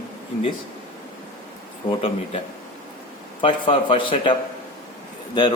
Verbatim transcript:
in this photometer. First, for first setup, the